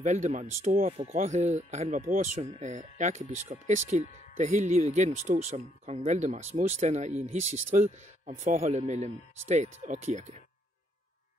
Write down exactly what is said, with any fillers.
Valdemar den Store på Gråhede, og han var brorsøn af ærkebiskop Eskild, der hele livet igennem stod som kong Valdemars modstander i en hidsig strid om forholdet mellem stat og kirke.